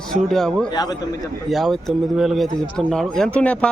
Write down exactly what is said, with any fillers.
సూటి యాభై యాభై తొమ్మిది వేలుగా అయితే చెప్తున్నాడు. ఎంత ఉన్నాయి